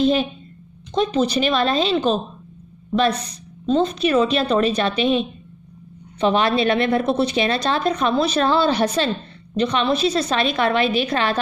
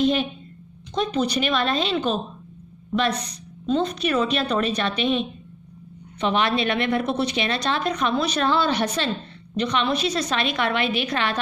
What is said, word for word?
है, कोई पूछने वाला है इनको? बस मुफ्त की रोटियां तोड़े जाते हैं। फवाद ने लम्हे भर को कुछ कहना चाहा, फिर खामोश रहा और हसन जो खामोशी से सारी कार्रवाई देख रहा था